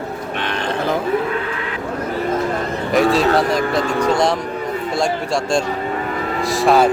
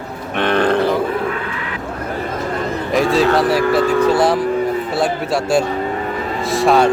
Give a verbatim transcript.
এই যে এখানে একটা দিচ্ছিলাম ফ্ল্যাগবি জাতের ষাঁড়।